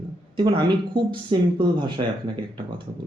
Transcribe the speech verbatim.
দেখুন, আমি খুব সিম্পল ভাষায় আপনাকে একটা কথা বলবো।